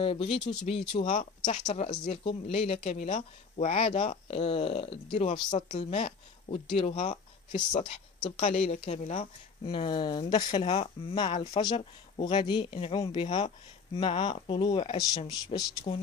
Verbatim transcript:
بغيتو تبيتوها تحت الراس ديالكم ليله كامله، وعاده ديروها في سطح الماء وديروها في السطح تبقى ليله كامله. ندخلها مع الفجر وغادي نعوم بها مع طلوع الشمس باش تكون